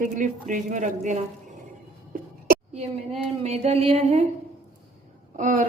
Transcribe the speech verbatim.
के लिए फ्रिज में रख देना। ये मैंने मैदा लिया है और